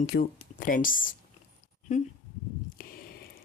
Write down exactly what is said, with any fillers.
Thank you, friends. Hmm?